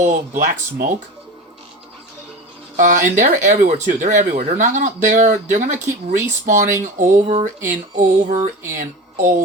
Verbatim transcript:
black smoke. Uh, and they're everywhere too. They're everywhere. They're not gonna. They're they're gonna keep respawning over and over and over.